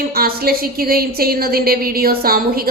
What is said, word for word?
ആശ്ലേഷിക്കുകയും ചെയ്യുന്നതിന്റെ വീഡിയോ സാമൂഹിക